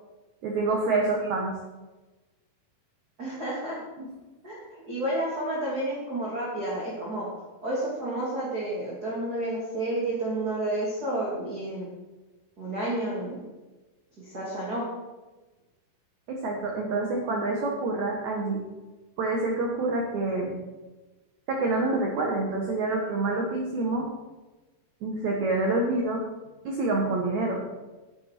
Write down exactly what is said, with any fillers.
Le tengo fe a esos fans. Igual la fama también es como rápida, es como, hoy sos famosa, te, todo el mundo ve la serie, todo el mundo habla de eso, y en un año quizás ya no. Exacto, entonces cuando eso ocurra allí, puede ser que ocurra que, o sea, que no nos recuerden, entonces ya lo que malo que hicimos se quede en el olvido y sigamos con dinero.